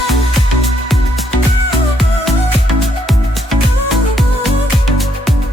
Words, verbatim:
(no speech)